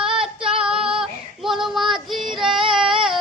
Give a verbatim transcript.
মন মাঝি রে